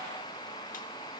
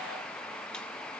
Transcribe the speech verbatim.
(no speech)